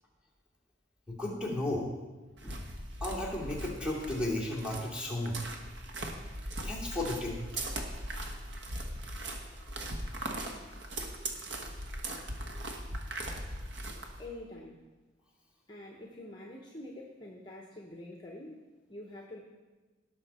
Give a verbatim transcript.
Good to know. I'll have to make a trip to the Asian market soon. Thanks for the tip. Anytime. And if you manage to make a fantastic green curry, you have to